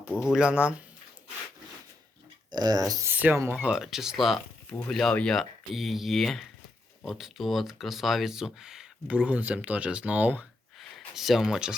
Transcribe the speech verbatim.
погуляна. Е, сьомого числа погуляв я її. От ту от красавицю. Бургунцем теж знов. сьомого числа.